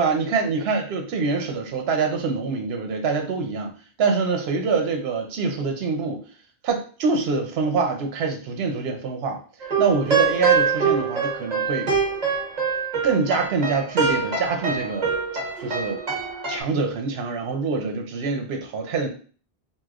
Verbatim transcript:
啊，你看，你看，就最原始的时候，大家都是农民，对不对？大家都一样。但是呢，随着这个技术的进步，它就是分化，就开始逐渐逐渐分化。那我觉得 A I 的出现的话，它可能会更加更加剧烈的加剧这个，就是强者恒强，然后弱者就直接就被淘汰的